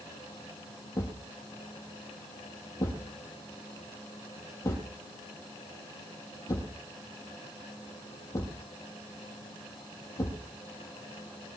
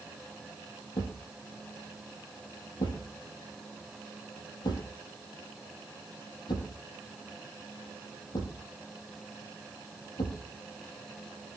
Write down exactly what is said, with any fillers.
(no speech)